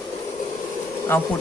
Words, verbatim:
เอาพุด